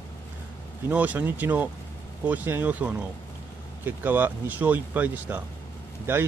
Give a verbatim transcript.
昨日初日の甲子園予想の結果はにしょういっぱいでした。第一